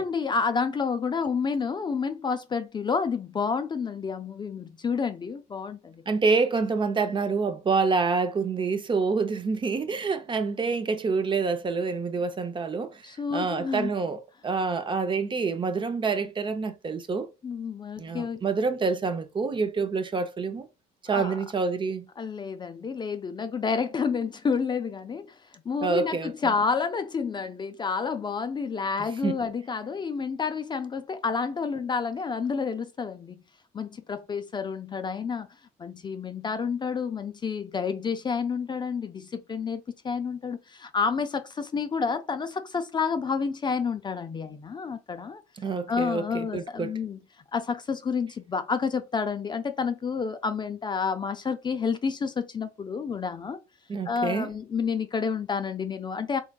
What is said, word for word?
అండి. ఆహ్, దాంట్లో గూడా 'ఉమెన్' 'ఉమెన్ పర్స్పెక్టివ్‌లో' అది బావుంటుందండి ఆ మూవీ మీరు చూడండి బావుంటది. అంటే కొంతమందన్నారు, అబ్బా! లాగుంది, సోదుంది అంటే ఇంక చూడలేదసలు 'ఎనిమిది వసంతాలు.' ఆహ్, సోదు తను ఆహ్, అదేంటి 'మధురం' డైరెక్టర్ అని నాకు తెలుసు. హ్మ్. ఓకే. ఆహ్, ఓకే. 'మధురం' తెలుసా మీకు? యూట్యూబ్‌లో షార్ట్ ఫిల్మ్ చాందిని ఆ! చౌదరి. లేదండి. లేదు. నాకు డైరెక్టర్ నేను చూడలేదు గానీ, మూవీ ఓకే. నాకు ఓకే. చాలా నచ్చిందండి. చాలా బావుంది. లాగు అది కాదు. ఈ మెంటార్ విషయానికొస్తే అలాంటోళ్ళుండాలని అది అందులో తెలుస్తదండి. మంచి ప్రొఫెసర్ ఉంటాడు ఆయన, మంచి మెంటార్ ఉంటాడు, మంచి గైడ్ చేసే ఆయనుంటాడండి, డిసిప్లిన్ నేర్పించే ఆయనుంటాడు. ఆమె సక్సెస్‌ని కూడా తన సక్సెస్ లాగా భావించే ఆయనుంటాడండి ఆయన అక్కడ. ఆ! ఓకే. ఆ! ఓకే. స గుడ్. గుడ్. హ్మ్. ఆ సక్సెస్ గురించి బాగా చెప్తాడండి. అంటే తనకు ఆ మెంట ఆ మాస్టర్‌కి హెల్త్ ఇష్యూస్ వచ్చినప్పుడు గూడా ఓకే. ఆహ్, నేనిక్కడే ఉంటానండి నేను అంటే